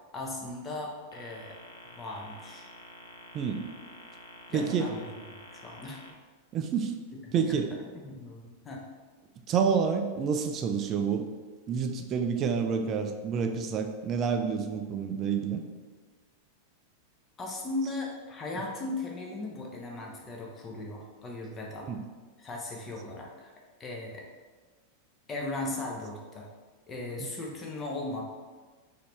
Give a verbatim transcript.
aslında e, varmış. Hmm. Peki. Şu anda. Peki. Tam olarak nasıl çalışıyor bu? YouTube'ları bir kenara bırakır, bırakırsak neler biliyorsun bu konuyla ilgili? Aslında hayatın temelini bu elementlere kuruyor Ayurveda Hmm. felsefi olarak. Ee, Evrensel boyutta. Ee, sürtünme olma.